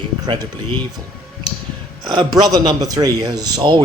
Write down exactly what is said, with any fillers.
incredibly evil. Uh, brother number three has always